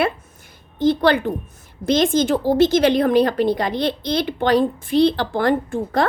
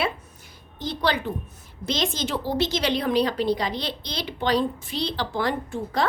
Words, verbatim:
equal to base, ये जो O B की वैल्यू हमने यहाँ पे निकाली है eight point three upon two का